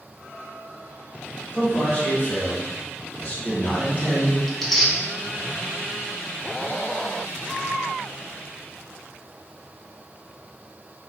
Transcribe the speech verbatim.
So far she has failed. She did not intend.